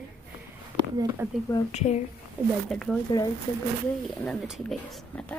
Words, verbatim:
and then a big round chair, and then the toys are all so good away, and then the T V is my dad.